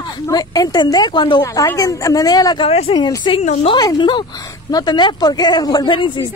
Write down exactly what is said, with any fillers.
No, ¿entendés? Cuando alguien me dé la cabeza en el signo, no es no, no tenés por qué volver a insistir.